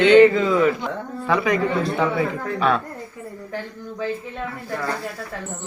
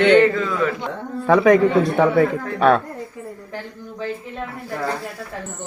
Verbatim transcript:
Very good. తలపైకి కొంచెం తలపైకి.